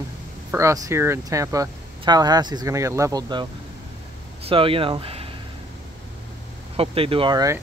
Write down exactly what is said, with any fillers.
for us here in Tampa. Tallahassee's gonna get leveled though. So, you know, hope they do all right.